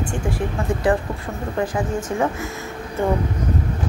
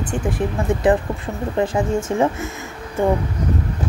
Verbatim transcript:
তো শিব মন্দিরটা খুব সুন্দর করে সাজিয়েছিল। তো